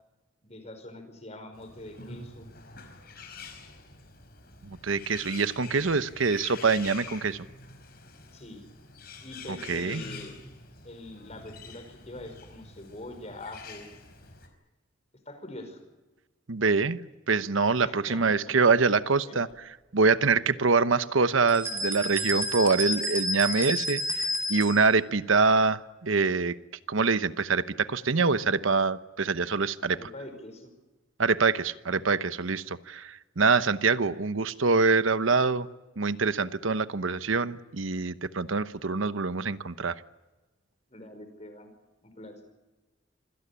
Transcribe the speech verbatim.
de esa zona que se llama mote de queso. Mote de queso. ¿Y es con queso? ¿Es que es sopa de ñame con queso? Sí. Y pues, ok. Eh, el, la verdura que lleva es como cebolla, ajo. Está curioso. Ve, pues no, la próxima vez que vaya a la costa voy a tener que probar más cosas de la región, probar el, el ñame ese y una arepita, eh, ¿cómo le dicen? ¿Pues arepita costeña o es arepa? Pues allá solo es arepa. Arepa de queso. Arepa de queso, arepa de queso, listo. Nada, Santiago, un gusto haber hablado, muy interesante todo en la conversación y de pronto en el futuro nos volvemos a encontrar. Dale, Esteban, un placer.